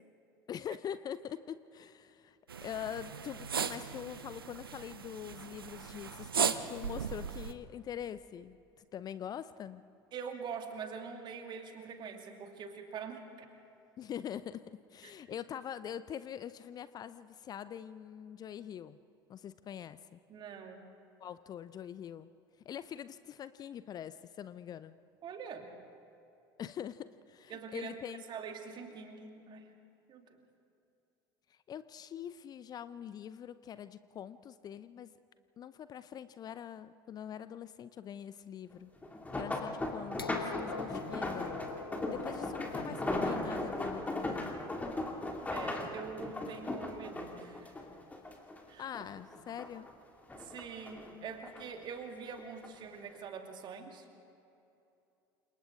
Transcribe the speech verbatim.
uh, tu, mas tu falou, quando eu falei dos livros de suspense, tu mostrou que interesse. Tu também gosta? Eu gosto, mas eu não leio eles com frequência, porque eu fico paranoica. eu tava, eu, teve, eu tive minha fase viciada em Joe Hill. Não sei se tu conhece. Não. O autor, Joe Hill. Ele é filho do Stephen King, parece, se eu não me engano. Olha! eu tô querendo tem... começar a ler Stephen King. Ai, meu Deus. Eu tive já um livro que era de contos dele, mas não foi pra frente. Eu era, quando eu era adolescente, eu ganhei esse livro. Era só de contos. Depois disso, eu nunca mais peguei nada dele. É, eu tenho medo. Ah, sério? Sim, é porque eu vi alguns dos filmes, né, que são adaptações.